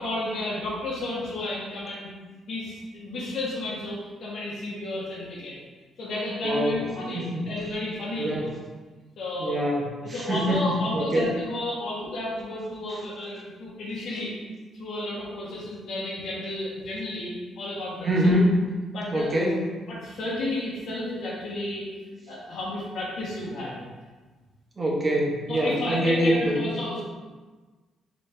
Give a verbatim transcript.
called uh, Doctor So and So and come and he's Mister So and So come and receive your certificate. So that is that is very Oh, funny. That is very funny, you know. yes, So yeah. so although although that Okay. uh, although they have to go through a, uh, to initially through a lot of processes learning general generally all about medicine, Mm-hmm. but uh, Okay. but surgery itself is actually uh, how much practice you've had. Okay. So if Yeah, I I'm can getting it. uh, so